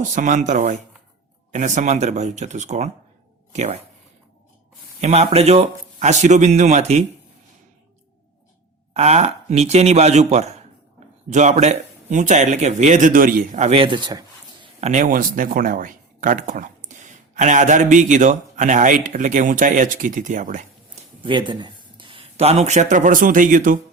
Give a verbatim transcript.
સમાંતર હોય એને સમાંતર બાજુ ચતુષ્કોણ કહેવાય. એમાં આપણે જો આ શિરોબિંદુમાંથી આ નીચેની બાજુ પર જો આપણે ઊંચાઈ એટલે કે વેધ દોરીએ, આ વેધ છે અને એ અંશને ખૂણે હોય, કાટખૂણો, અને આધાર બી કીધો અને હાઈટ એટલે કે ઊંચાઈ એચ કીધી હતી આપણે વેધને. તો આનું ક્ષેત્રફળ શું થઈ ગયું હતું?